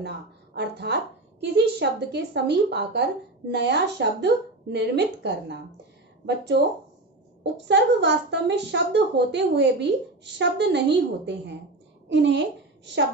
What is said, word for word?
अर्थात किसी शब्द के समीप आकर नया शब्द निर्मित करना। बच्चों, उपसर्ग वास्तव में शब्द होते हुए भी शब्द नहीं होते हैं। इन्हें शब्द